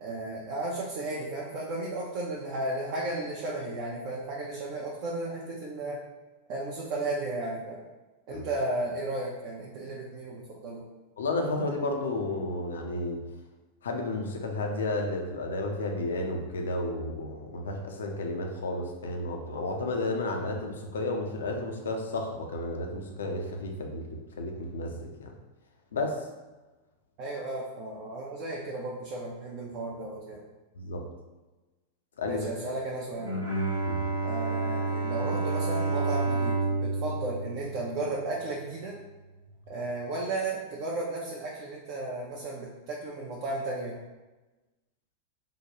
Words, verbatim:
آه، انا شخص هادي فاهم، فبميل اكتر للح- للحاجه اللي شبهي يعني، فالحاجه اللي شبهي اكتر حته ال- الموسيقى الهاديه يعني فاهم. انت ايه رايك يعني، انت ايه اللي بتميل وبتفضله؟ والله انا الفتره دي برضو يعني حابب الموسيقى الهاديه اللي بتبقى دايما فيها بيانو وكده وما فيهاش اصلا كلمات خالص، فاهم؟ وبتبقى معتمده دايما على الالات الموسيقيه، ومش الالات الموسيقيه الصاخبه، كمان الالات الموسيقيه الخفيفه دي اللي بتخليك متمزج يعني. بس. ايوه اه، ف- انا زيك كده برضه شبه بحب الحوار دوت يعني. بالظبط. اسالني ماشي، سؤال. اسالك انا سؤال. آه لو رحت مثلا مطعم جديد، بتفضل ان انت تجرب اكله جديده، آه ولا تجرب نفس الاكل اللي انت مثلا بتاكله من مطاعم تانية؟